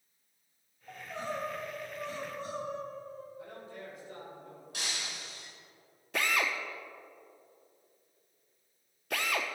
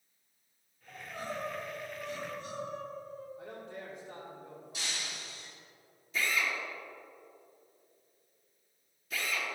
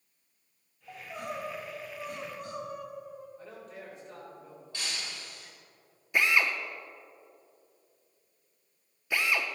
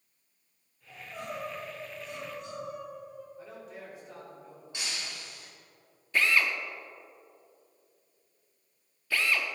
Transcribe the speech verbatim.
I don't dare to stop and go to